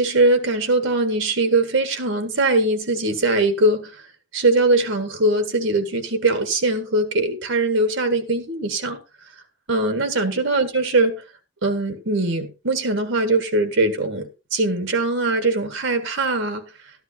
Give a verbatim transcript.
其实感受到你是一个非常在意自己在一个社交的场合，自己的具体表现和给他人留下的一个印象。嗯，那想知道就是，嗯，你目前的话就是这种紧张啊，这种害怕啊，